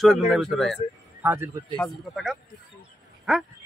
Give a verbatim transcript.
চুয়াল্লিশ দিনের ভিতরে ফাজিল করতে ফাজিল কথা হ্যাঁ